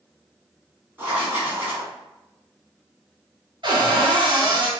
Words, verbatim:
(no speech)